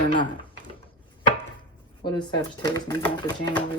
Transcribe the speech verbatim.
or not. What is Sagittarius mean for January?